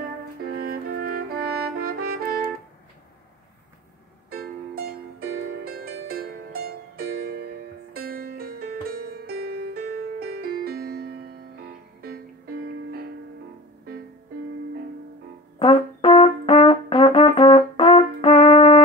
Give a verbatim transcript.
Huh?